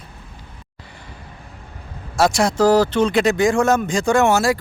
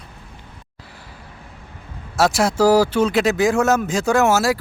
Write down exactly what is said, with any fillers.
আচ্ছা, তো চুল কেটে বের হলাম, ভেতরে অনেক